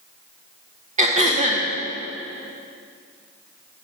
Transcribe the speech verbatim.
(no speech)